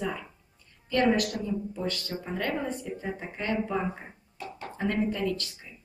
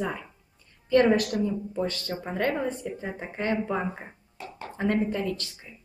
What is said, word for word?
Зай. Первое, что мне больше всего понравилось, это такая банка. Она металлическая.